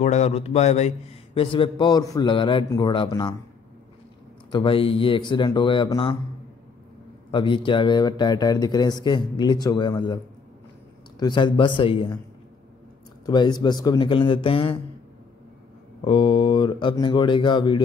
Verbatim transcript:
घोड़ा का रुतबा है भाई, वैसे भाई पावरफुल लगा रहा है घोड़ा अपना। तो भाई ये एक्सीडेंट हो गया अपना। अब ये क्या गया भाई, टायर टायर दिख रहे हैं इसके, ग्लिच हो गया मतलब, तो शायद बस सही है। तो भाई इस बस को भी निकलने देते हैं और अपने घोड़े का वीडियो